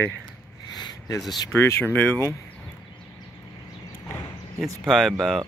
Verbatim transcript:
There's a spruce removal. It's probably about